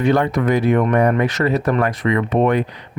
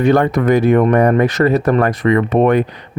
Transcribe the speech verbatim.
If you liked the video, man, make sure to hit them likes for your boy.